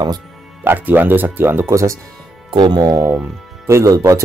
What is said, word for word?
estamos activando, desactivando cosas como pues los bots